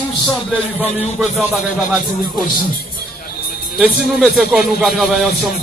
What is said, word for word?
semblez lui famille, vous pouvez faire un bagage à Martinique aussi. Et si nous mettons qu'on nous va travailler ensemble,